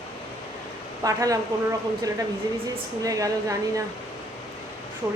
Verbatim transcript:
পাঠালাম কোনো রকম। ছেলেটা ভিজে ভিজে স্কুলে গেল, জানি না